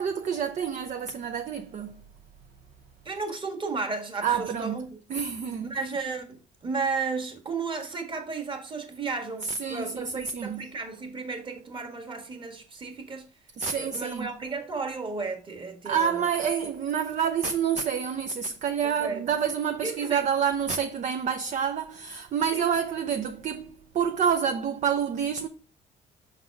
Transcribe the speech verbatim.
do que já tenhas a vacina da gripe. Eu não costumo tomar, há Ah, pessoas que pronto. tomam, mas, eh, mas como eu sei que há países, há pessoas que viajam Sim, para, sim, para sim, países sim. africanos e primeiro têm que tomar umas vacinas específicas, Sim, eh, mas não é sim. obrigatório, ou é, te- é ter. Ah, eh, mas eh, na verdade isso não sei, eu não sei. Se Ok. calhar davas uma Eu pesquisada também. lá no site da embaixada, mas eu Sim. acredito que por causa do paludismo